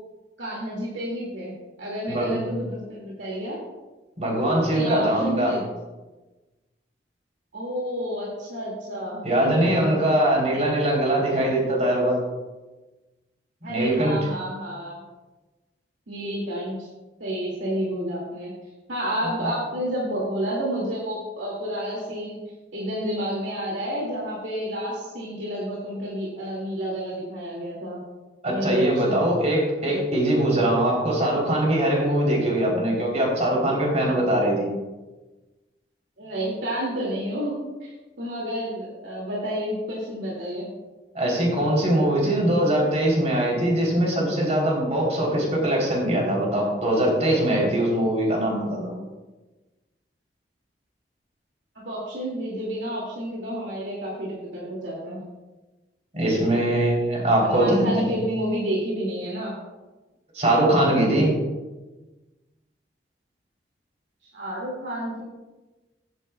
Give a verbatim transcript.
कान्हा जी पे ही थे। अगर मैं गलत भग, हूँ तो बस बताइएगा। भगवान शिव या का था ऑप्शन उनका। दे। ओ अच्छा अच्छा। याद नहीं है उनका? नीला नीला गला दिखाई देता था हर बार। अरे हाँ नीलकंठ। हाँ हाँ। नीलकंठ। सही सही बोला आपने। हाँ आप आपने जब बोला तो मुझे वो अ, पुराना सीन एकदम दिमाग में आ रहा है, जहाँ पे लास्ट सीन के लगभग उनका गी- अ, नीला गला दिखाया गया था। अच्छा ये नीलकंठ जी बताओ, का। एक एक इजी पूछ रहा हूँ आपको, शाहरुख खान की हर एक मूवी देखी हुई आपने, क्योंकि आप शाहरुख खान के फैन बता रही थी। नहीं फैन तो नहीं हूँ। मगर अ, बताइए क्वेश्चन बताइए। ऐसी कौन सी मूवी थी जो दो हज़ार तेईस में आई थी जिसमें सबसे ज्यादा बॉक्स ऑफिस पे कलेक्शन किया था? बताओ, दो हज़ार तेईस में आई थी, उस मूवी का नाम बता दो। आप ऑप्शन दीजिए, बिना ऑप्शन के तो हमारे लिए काफी डिफिकल्ट हो जाता है। इसमें आपको हमारी खाने की उतनी मूवी देखी भी नहीं है ना। शाहरुख खान की थी। शाहरुख खान की।